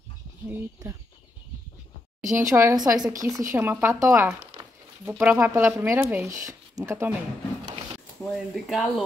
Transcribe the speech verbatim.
Eita. Gente, olha só, isso aqui se chama patoá. Vou provar pela primeira vez. Nunca tomei. Morrendo de calor.